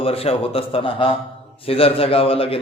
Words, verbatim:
वर्ष होत असताना हा शेजारच्या गावाला गेला.